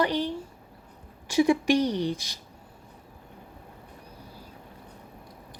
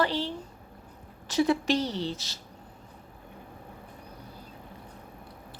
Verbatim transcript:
going to the beach.